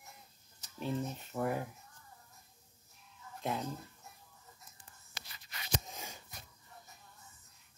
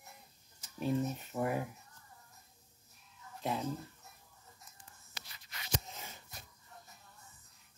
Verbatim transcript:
mainly for them.